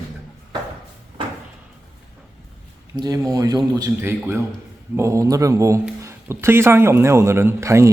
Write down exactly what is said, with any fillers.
이제 뭐 이 정도 지금 돼 있고요. 뭐 오늘은 뭐, 뭐 특이사항이 없네요. 오늘은 다행히